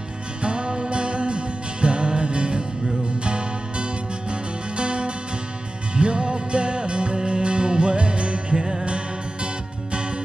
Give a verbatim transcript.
our lamp shining through your belly waking.